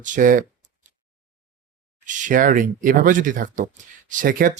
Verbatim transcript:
হচ্ছে শেয়ারিং এভাবে যদি থাকতো সেক্ষেত্রে